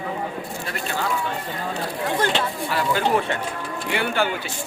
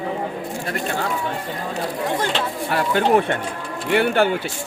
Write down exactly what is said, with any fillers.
పెరుగు పోసాను వేగుంటే అది వచ్చేసి